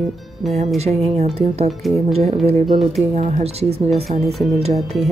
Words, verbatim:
मैं हमेशा यहीं आती हूँ ताकि मुझे अवेलेबल होती है, यहाँ हर चीज़ मुझे आसानी से मिल जाती है।